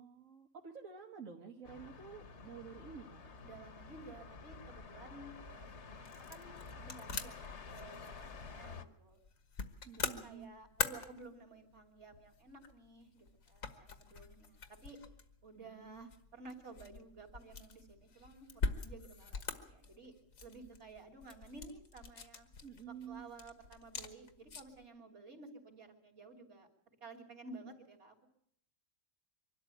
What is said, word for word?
Oh, oh berarti udah lama dong ya? Kirain itu baru-baru ini. Udah lama juga, tapi kebetulan kan benar ya. Jadi kayak aduh aku belum nemuin pangyam yang enak nih gitu kan yang sebelumnya. Tapi udah pernah coba juga pangyam yang di sini, cuma kurang aja gitu kan. Jadi lebih ke kayak aduh ngangenin nih sama yang mm-hmm. waktu awal pertama beli. Jadi kalau misalnya mau beli meskipun jaraknya jauh juga ketika lagi pengen banget gitu ya Kak, aku